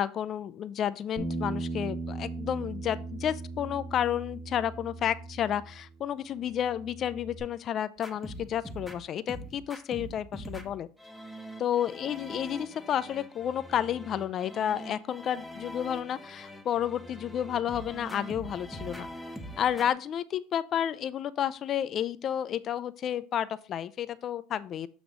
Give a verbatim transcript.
আ কোনো জাজমেন্ট মানুষকে একদম জা জাস্ট কোনো কারণ ছাড়া, কোনো ফ্যাক্ট ছাড়া, কোনো কিছু বিজা বিচার বিবেচনা ছাড়া একটা মানুষকে জাজ করে বসা। এটা কি তো স্টেরিওটাইপ আসলে বলে? তো এই এই জিনিসটা তো আসলে কোনো কালেই ভালো না। এটা এখনকার যুগেও ভালো না, পরবর্তী যুগেও ভালো হবে না, আগেও ভালো ছিল না। আর রাজনৈতিক ব্যাপার এগুলো তো আসলে এইটাও এটাও হচ্ছে পার্ট অফ লাইফ। এটা তো থাকবেই।